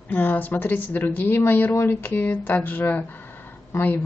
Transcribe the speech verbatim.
Смотрите другие мои ролики, также мои